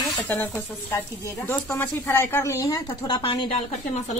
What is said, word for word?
तो कलर को सब्सक्राइब कीजिएगा। दोस्तों मछली फ्राई कर ली है तो थोड़ा पानी डाल करके मसाला